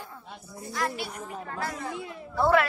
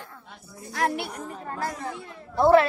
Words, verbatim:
Ani,